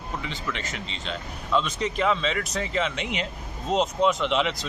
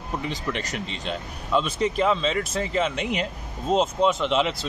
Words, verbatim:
Police protection दी जाए। अब उसके क्या मेरिट्स हैं क्या नहीं है वो ऑफ कोर्स अदालत